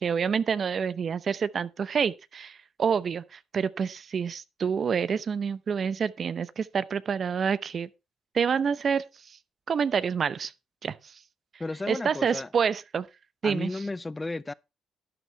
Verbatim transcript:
que obviamente no debería hacerse tanto hate, obvio, pero pues si es tú eres un influencer, tienes que estar preparado a que te van a hacer comentarios malos. Ya, Pero sabe una estás cosa, expuesto. a mí Dime. no me sorprende tanto